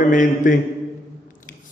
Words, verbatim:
Brevemente